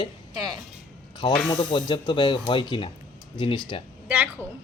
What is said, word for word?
হ্যাঁ খাওয়ার মতো পর্যাপ্ত ব্যয় হয় কিনা জিনিসটা দেখো